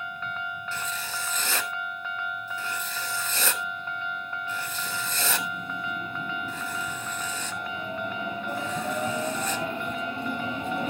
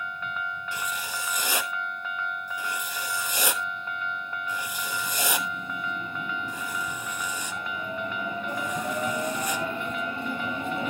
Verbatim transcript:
(no speech)